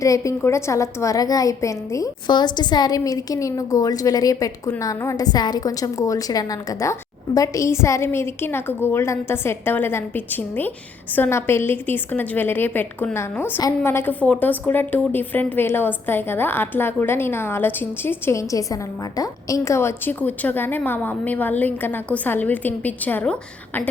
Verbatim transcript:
Draping కూడా చాలా త్వరగా అయిపోయింది. ఫస్ట్ శారీ మీదకి నేను గోల్డ్ జ్యువెలరీ పెట్టుకున్నాను, అంటే శారీ కొంచెం గోల్డ్ షేడ్ అన్నాను కదా. బట్ ఈ శారీ మీదకి నాకు గోల్డ్ అంతా సెట్ అవ్వలేదు అనిపించింది. సో నా పెళ్ళికి తీసుకున్న జ్యువెలరీ పెట్టుకున్నాను. అండ్ మనకు ఫొటోస్ కూడా టూ డిఫరెంట్ వేలో వస్తాయి కదా, అట్లా కూడా నేను ఆలోచించి చేంజ్ చేశాను అనమాట. ఇంకా వచ్చి కూర్చోగానే మా మమ్మీ వాళ్ళు ఇంకా నాకు సల్వీర్ తినిపించారు. అంటే